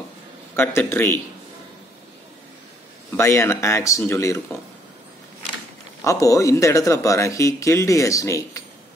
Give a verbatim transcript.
cut the tree by an axe ன்னு சொல்லி இருக்கும். அப்போ இந்த இடத்துல பாருங்க, he killed a snake.